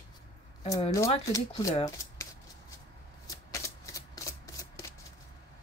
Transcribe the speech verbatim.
Euh, l'oracle des couleurs.